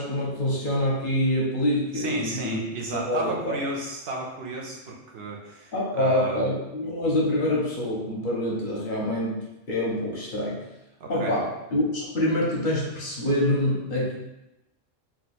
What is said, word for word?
como é que funciona aqui a política. Sim, sim, exato. Estava curioso, estava curioso porque, Ah pá, ah, ok. Não és a primeira pessoa que me pergunta, realmente é um pouco estranho. ok, Opa, eu acho que primeiro tu tens de perceber hum,